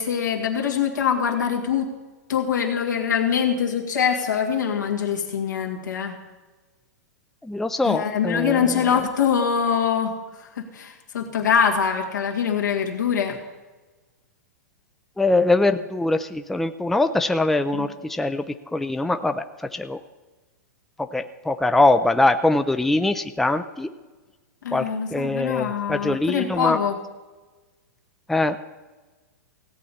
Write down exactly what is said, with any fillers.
Se davvero ci mettiamo a guardare tutto quello che è realmente successo, alla fine non mangeresti niente, eh. Lo Eh, so, a meno che non c'è eh, l'orto sotto casa, perché alla fine pure le verdure. eh, le verdure, sì, sono un po'. Una volta ce l'avevo un orticello piccolino, ma vabbè, facevo poche- poca roba, dai, pomodorini, sì, tanti, Eh, lo so, qualche però pure fagiolino, ma poco. eh,